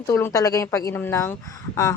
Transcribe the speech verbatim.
Tulong talaga yung pag-inom ng uh,